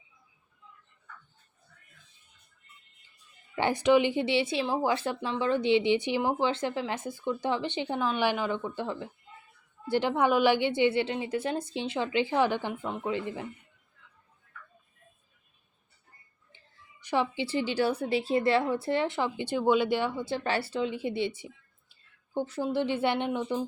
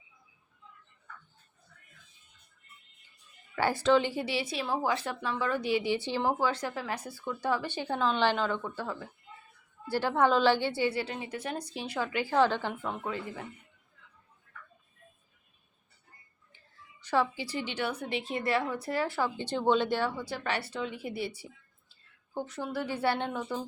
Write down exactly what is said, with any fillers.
প্রাইসটাও লিখে দিয়েছি, ইমো হোয়াটসঅ্যাপ নাম্বারও দিয়ে দিয়েছি। ইমো হোয়াটসঅ্যাপে মেসেজ করতে হবে, সেখানে অনলাইন অর্ডার করতে হবে। যেটা ভালো লাগে, যে যেটা নিতে চান স্ক্রিনশট রেখে অর্ডার কনফার্ম করে দিবেন। সব কিছুই ডিটেলসে দেখিয়ে দেওয়া হচ্ছে, সব কিছুই বলে দেওয়া হচ্ছে, প্রাইসটাও লিখে দিয়েছি। খুব সুন্দর ডিজাইনের নতুন